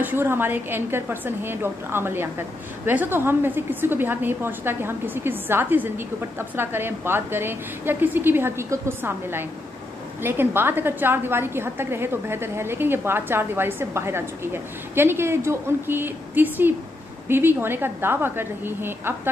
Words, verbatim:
मशहूर हमारे एक एंकर पर्सन हैं डॉक्टर आमल लियाकत। वैसे तो हम में से किसी को भी हक नहीं पहुंचता कि हम किसी की ज़ाती ज़िंदगी के ऊपर तबसरा करें, बात करें या किसी की भी हकीकत को सामने लाएं, लेकिन बात अगर चार दीवारी की हद तक रहे तो बेहतर है। लेकिन ये बात चार दीवारी से बाहर आ चुकी है, यानी कि जो उनकी तीसरी बीवी होने का दावा कर रही हैं अब तक